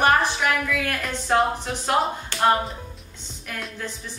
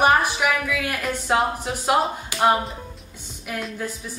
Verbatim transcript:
Last dry ingredient is salt. So salt, um, in this specific